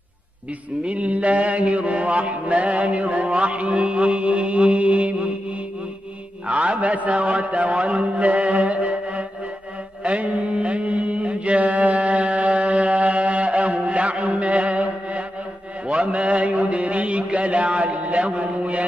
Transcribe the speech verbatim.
بسم الله الرحمن الرحيم عبس وتولى أن جاءه الأعمى وما يدريك لعله